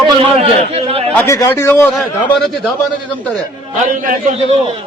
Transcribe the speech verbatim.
માલ છે આખી ગાડી જવો ધાબા નથી ધાબા નથી જમતા રે